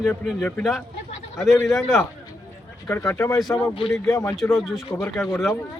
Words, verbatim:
చెప్పి నేను చెప్పిన అదేవిధంగా ఇక్కడ కట్టమైసమ్మ గుడిగా మంచి రోజు చూసి కొబ్బరికాయ కొడదాం.